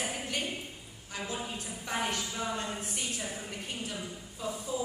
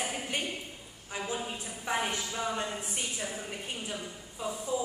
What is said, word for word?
Secondly, I want you to banish Raman and Sita from the kingdom for four